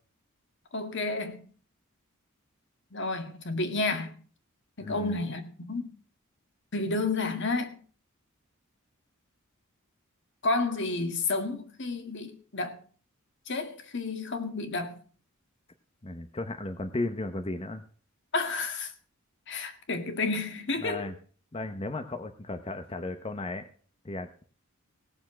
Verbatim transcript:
Ok, rồi, chuẩn bị nha. Cái câu Ừ. này là nó vì đơn giản đấy. Con gì sống khi bị đập, chết khi không bị đập? Này, chốt hạ đường con tim chứ còn con gì nữa. Kể cái tình. Đây, đây, nếu mà cậu cậu trả, trả lời câu này ấy, thì à,